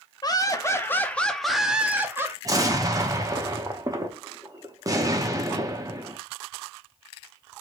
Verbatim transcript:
(no speech)